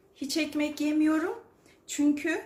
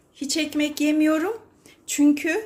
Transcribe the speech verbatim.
Hiç ekmek yemiyorum. Çünkü